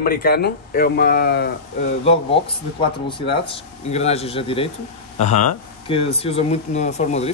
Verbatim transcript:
Americana é uma uh, dog box de quatro velocidades, engrenagens a direito, uh-huh. que se usa muito na Fórmula Drift.